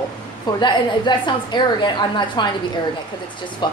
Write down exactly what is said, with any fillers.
For that, and if that sounds arrogant, I'm not trying to be arrogant because it's just fucking